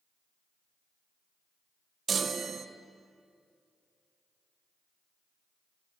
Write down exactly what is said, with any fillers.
(no speech)